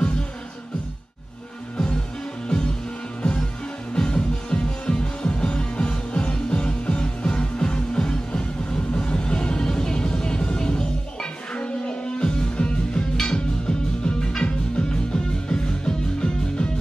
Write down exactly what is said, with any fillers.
(no speech)